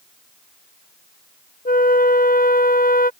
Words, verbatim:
(no speech)